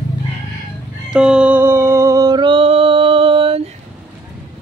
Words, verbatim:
turun.